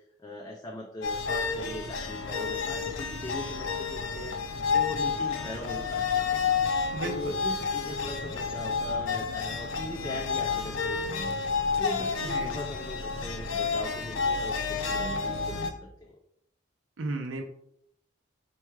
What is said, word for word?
अ, ऐसा मत साफ करिए ताकि पैरों में काट लगे, क्योंकि डेंगू के बच्चे जो होते हैं वो नीचे ही पैरों में काटते हैं। तो बिल्कुल। इस चीज़ से थोड़ा-सा बचाव का रहता है, और टीबी बैठ भी आते बच्चों को। तो ये सब चीज़ जी। बहुत हम लोग अपने बचाव को लेके और उसको सुधारने की कोशिश करते हैं। हुँ, नहीं